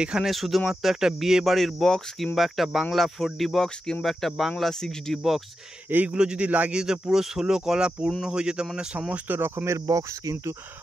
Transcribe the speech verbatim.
এখানে শুধুমাত্র একটা বিয়ে বাড়ির বক্স কিংবা একটা বাংলা ফোর ডি বক্স কিংবা একটা বাংলা সিক্স ডি বক্স এইগুলো যদি লাগিয়ে দিত পুরো ষোলো কলা পূর্ণ হয়ে যেত, মানে সমস্ত রকমের বক্স কিন্তু